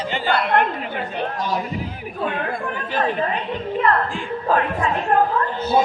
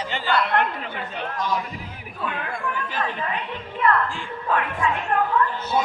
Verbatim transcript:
পরীক্ষা